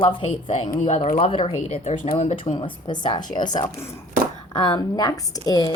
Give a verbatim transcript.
love-hate thing. You either love it or hate it. There's no in-between with pistachio. So um, next is